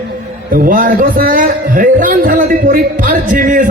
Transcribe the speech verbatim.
वाढ कसा हैराण झाला ती पोरी फार जेवी